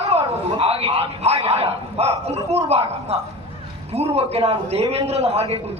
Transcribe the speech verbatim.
ಹಾಗೆ ಹಾಗೆ ಪೂರ್ವ ಪೂರ್ವಕ್ಕೆ ನಾನು ದೇವೇಂದ್ರನ ಹಾಗೆ ಕುಳಿತು